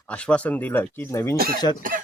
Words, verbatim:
आश्वासन दिलं की नवीन शिक्षक